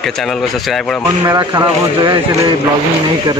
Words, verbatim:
के चैनल को सब्सक्राइब करो। फोन मेरा खराब हो चुका है इसलिए ब्लॉगिंग नहीं कर